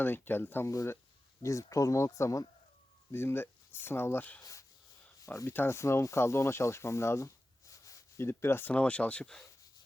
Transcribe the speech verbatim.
denk geldi. Tam böyle gezip tozmalık zaman. Bizim de sınavlar var. Bir tane sınavım kaldı. Ona çalışmam lazım. Gidip biraz sınava çalışıp